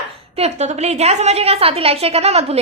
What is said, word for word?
Fifth. तो please ध्यान समझिएगा, साथ ही लाइक शेयर करना मत भूलिए।